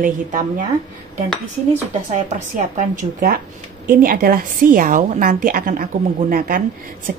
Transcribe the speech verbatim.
hitamnya. Dan di sini sudah saya persiapkan juga. Ini adalah siau. Nanti akan aku menggunakan